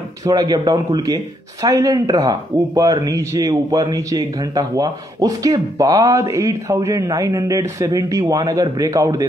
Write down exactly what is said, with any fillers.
थोड़ा gap down खुल के साइलेंट रहा, ऊपर नीचे ऊपर नीचे एक घंटा हुआ, उसके बाद eight thousand nine hundred seventy one अगर ब्रेकआउट देता